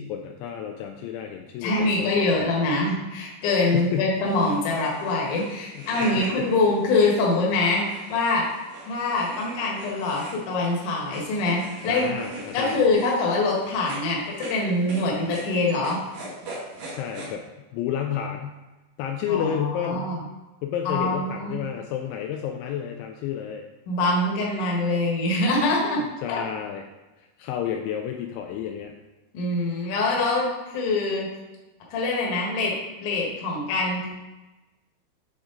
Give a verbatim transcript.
คนอะถ้าเราจำชื่อได้เห็นชื่อแค่นี้ก็เยอะแล้วนะเกินเกินสมองจะรับไหวเอาอย่างนี้คุณบูมคือสมมตินะว่าถ้าต้องการคนหล่อคือตะวันฉายใช่ไหมแล้วก็คือถ้าเกิดว่ารถถังอ่ะก็จะเป็นหน่วยอินเตอร์เทนเหรอใช่แบบบูล้างผลาญตามชื่อเลยคุณเปิ้ลคุณเปิ้ลเคยเห็นรถถังใช่ไหมทรงไหนก็ทรงนั้นเลยตามชื่อเลยบังกันมาเลยใช่เข้าอย่างเดียวไม่มีถอยอย่างเงี้ยอืมแล้วแล้วคือเขาเรียกอะไรนะเรทเรทของการ